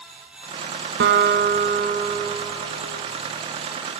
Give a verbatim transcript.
(no speech)